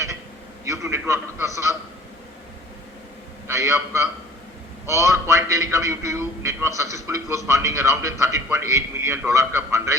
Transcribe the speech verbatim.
YouTube network का साथ tie up का, और coin Telegram YouTube network successfully close funding around thirteen point eight million dollar का fund